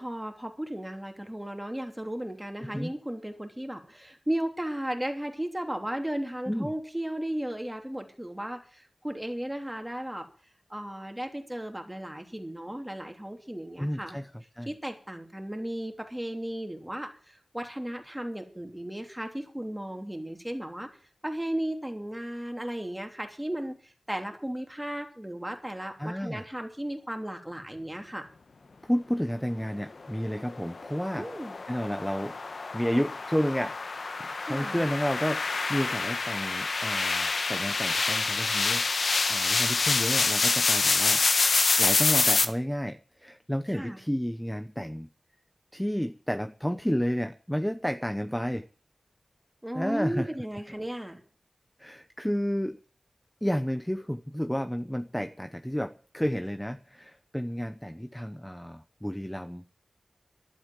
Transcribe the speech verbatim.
พอ พอพูดถึงงานลอยกระทงแล้วเนาะ อยากจะรู้เหมือนกันนอืะคอะ ฮึ ยิ่งคุณเป็นคนที่แบบมีโอกาสนะคะที่จะแบบว่าเดินทางท่ออืม งเที่ยวได้เยอะแยะไปหมด ถือว่าคุณเองเนี่ยนะคะได้แบบ เอ่อ ได้ไปเจอแบบหลาย ๆ ถิ่นเนาะ หลาย ๆ ท้องถิ่น อย่างเงอืี้ยม ค่ะ ใช่ครับ ใชที่่ แตกต่างกัน มันมีประเพณี หรือว่าวัฒนธรรมอย่างอื่นอีกไหมคะที่คุณมองเห็น? อย่างเช่น แบบว่าประเพณีแต่งงาน อะไรอย่างเงี้ยค่ะ ที่มันแต่ละภูมิภาค หรือว่าแต่ละวัฒนธอา รรมที่มีความหลากหลาย อย่างเงี้ยค่ะ พูด พูดถึงงานแต่งงานเนี่ย มีเลยครับผม เพราะว่าอืม แน่นอนแหละ เรามีอายุช่วงหนึ่งอะ คทั้งเพื่อะ นทั้งเราก็มีโอกาสได้แต่ง อ่า จัดงานแต่ง ถูกต้องไหมครับ แล้วทีนี้ อ่า ด้วยความที่เพื่อนเยอะอะ เราก็จะไปแบบว่าหลายจังหวัดอะ เอาง่าย ๆ เราก็คเห็น่วิธะ ีงานแต่งที่แต่ละท้องถิ่นเลยเนี่ย มันก็แตกต่างกันไป อือม เป็นา ยังไงคะเนี่ย? คืออย่างหนึ่งที่ผมรู้สึกว่ามัน มันแตกต่างจากที่แบบเคยเห็นเลยนะ เป็นงานแต่งที่ทาง อ่า บุรีรัมย์